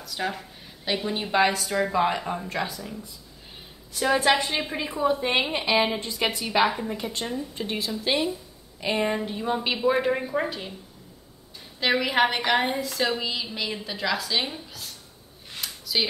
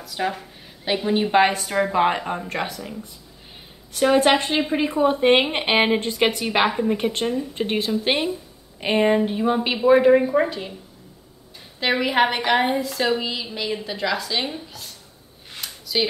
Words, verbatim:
stuff, like when you buy store-bought um, dressings. So it's actually a pretty cool thing, and it just gets you back in the kitchen to do something, and you won't be bored during quarantine. There we have it, guys. So we made the dressings. So you don't